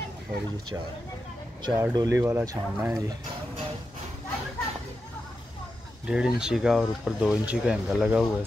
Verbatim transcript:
और ये चार चार डोली वाला छानना है जी। डेढ़ इंची का और ऊपर दो इंची का एंगल लगा हुआ है